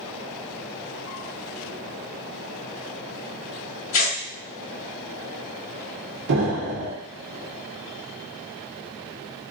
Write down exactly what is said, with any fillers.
(no speech)